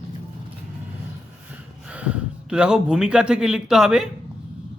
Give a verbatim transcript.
তো দেখো ভূমিকা থেকে লিখতে হবে